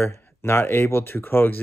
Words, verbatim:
not able to coexist